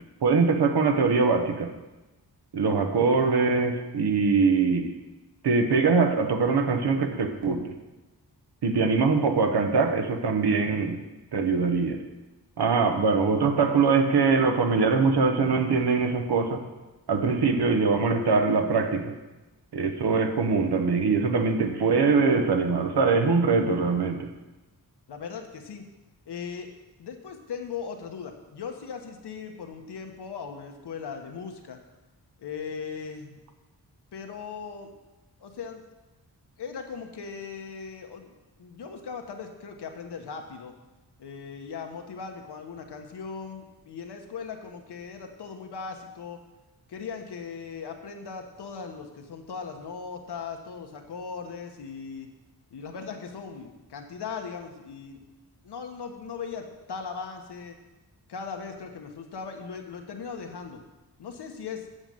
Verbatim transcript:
Puedes empezar con la teoría básica, los acordes y te pegas a, a tocar una canción que te guste. Si te animas un poco a cantar, eso también te ayudaría. Ah, bueno, otro obstáculo es que los familiares muchas veces no entienden esas cosas al principio y les va a molestar la práctica. Eso es común también y eso también te puede desanimar. O sea, es un reto realmente. La verdad que sí. Eh, después tengo otra duda. Yo sí asistí por un tiempo a una escuela de música, eh, pero, o sea, era como que yo buscaba tal vez, creo que aprender rápido, eh, ya motivarme con alguna canción, y en la escuela como que era todo muy básico. Querían que aprenda todas los que son todas las notas, todos los acordes, y, y la verdad que son cantidad, digamos, y no, no, no veía tal avance. Cada vez creo que me frustraba y lo he, lo he terminado dejando. No sé si es